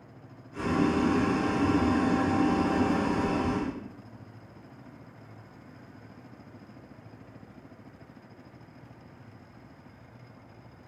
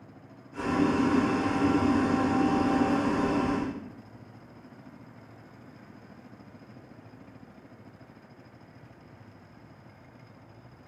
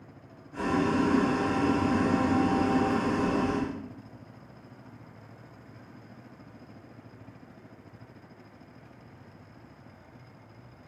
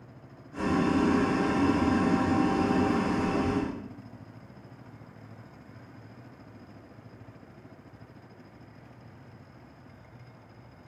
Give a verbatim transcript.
(no speech)